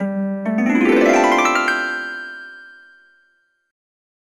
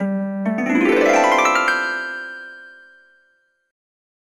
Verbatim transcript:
(no speech)